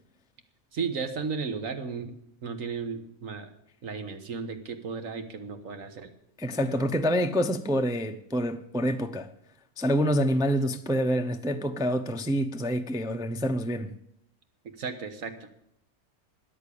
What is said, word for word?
Sí, ya estando en el lugar, un- no tiene un- ma- la dimensión de qué podrá y qué no podrá hacer. Exacto, porque también hay cosas por, eh, por, por época. O sea, algunos animales no se puede ver en esta época, otros sí, entonces hay que organizarnos bien. Exacto, exacto.